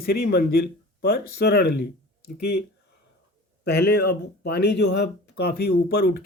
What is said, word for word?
तीसरी मंजिल पर शरण ली, क्योंकि पहले अब पानी जो है काफ़ी ऊपर उठ